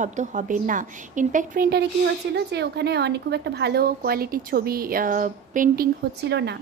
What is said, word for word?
শব্দ হবে না। ইনফ্যাক্ট প্রিন্টারে কী হচ্ছিলো যে ওখানে অনেক খুব একটা ভালো কোয়ালিটির ছবি প্রিন্টিং হচ্ছিল না।